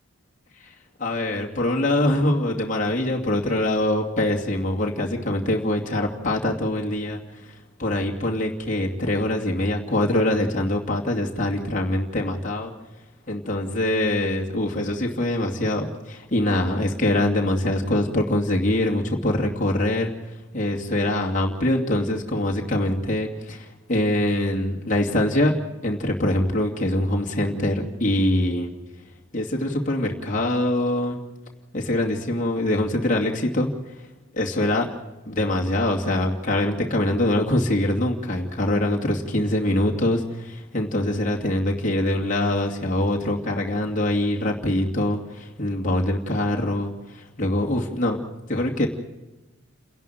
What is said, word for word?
A ver, por un lado de maravilla, por otro lado pésimo, porque básicamente fue echar pata todo el día. Por ahí ponle que tres horas y media, cuatro horas echando pata, ya estaba literalmente matado. Entonces, uff, eso sí fue demasiado. Y nada, es que eran demasiadas cosas por conseguir, mucho por recorrer. Eso era amplio, entonces como básicamente en la distancia entre, por ejemplo, que es un home center y y este otro supermercado, este grandísimo de Home Center al Éxito, eso era demasiado. O sea, claramente caminando no lo iba a conseguir nunca. En carro eran otros quince minutos, entonces era teniendo que ir de un lado hacia otro, cargando ahí rapidito en el baúl del carro. Luego, uff, no, yo creo que